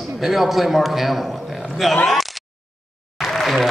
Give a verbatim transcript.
Maybe I'll play Mark Hamill one day. No,